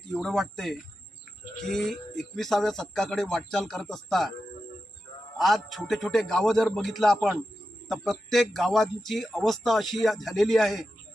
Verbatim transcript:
एवढं वाटते की एकविसाव्या शतकाकडे वाटचाल करत असता आज छोटे छोटे गावं जर बघितलं आपण तर प्रत्येक गावांची अवस्था अशी झालेली आहे